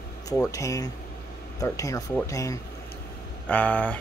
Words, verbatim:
fourteen, thirteen or fourteen. Uh,